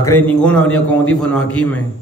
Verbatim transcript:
No creéis ninguno ha venido con audífonos aquí, me.